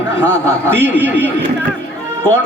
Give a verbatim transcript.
हाँ हाँ तीन कौन